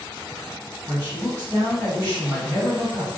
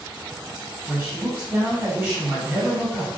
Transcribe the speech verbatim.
When she looks down, I wish she might never look up.